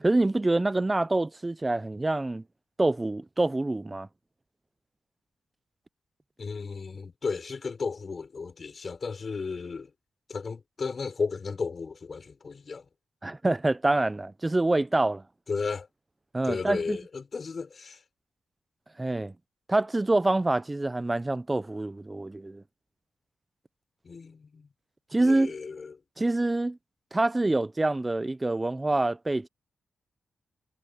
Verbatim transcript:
可是你不觉得那个纳豆吃起来很像豆腐豆腐乳吗？嗯，对，是跟豆腐乳有点像，但是它跟但是那个口感跟豆腐乳是完全不一样。当然了，就是味道了。对啊，嗯，对但是对，呃，但是呢，哎，它制作方法其实还蛮像豆腐乳的，我觉得。嗯，其实也其实它是有这样的一个文化背景。